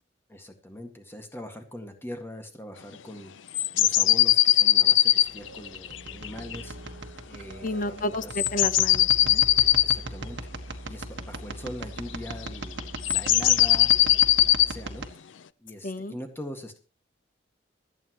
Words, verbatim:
Exactamente, o sea, es trabajar con la tierra, es trabajar con los abonos que sean a base de estiércol de de animales, eh, Y no todos herramientas meten las manos, ¿no? exactamente, y es ba bajo el sol, la lluvia, l la helada, la que sea, ¿no? Y, este, y Sí. no todos es